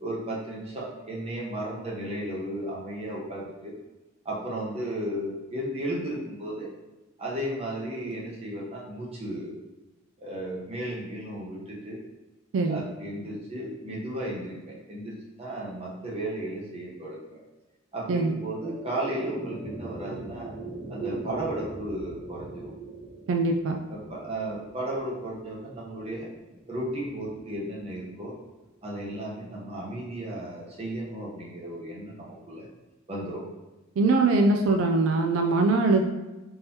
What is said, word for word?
ஒரு பத்து நிமிஷம் என்னையே மறந்த நிலையில ஒரு அமைதியா உட்கார்ந்துட்டு, அப்புறம் வந்து எழு எழுந்திருக்கும்போது, அதே மாதிரி என்ன செய்வேன்னா, மூச்சு அ மேலும் கீழும் விட்டுட்டு, சரி. அதுக்கு எந்திரிச்சு மெதுவா எந்திரிப்பேன். எந்திரிச்சு தான் மத்த வேலைகள செய்ய தொடங்குவேன். அப்படி சரி. இருக்கும்போது காலையில உங்களுக்கு என்ன வராதுன்னா, அந்த படபடப்பு குறைஞ்சிரும். கண்டிப்பா. அ ப அ படபடப்பு குறைஞ்சோனே நம்மளுடைய ரொட்டீன் ஒர்க் என்னென்ன இருக்கோ, அத எல்லாமே நம்ம அமைதியா செய்யணும் அப்படிங்கிற ஒரு எண்ணம் நமக்குள்ள வந்துரும். இன்னொன்னு என்ன சொல்றாங்கன்னா, அந்த மன அழு